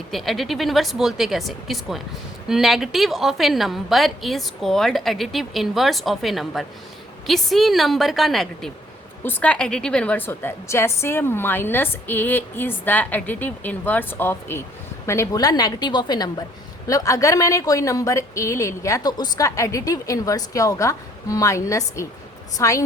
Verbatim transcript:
Additive inverse बोलते कैसे किसको है? Negative of A number is called additive inverse of A number. किसी नंबर का नेगेटिव उसका एडिटिव इनवर्स होता है। जैसे minus A is the additive inverse of ए। मैंने बोला नेगेटिव ऑफ ए नंबर, मतलब अगर मैंने कोई नंबर ए ले लिया तो उसका एडिटिव इनवर्स क्या होगा? माइनस ए। साइन